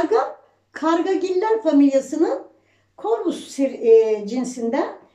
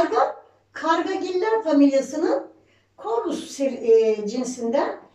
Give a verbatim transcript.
Karga, kargagiller familyasının Corvus e, cinsinden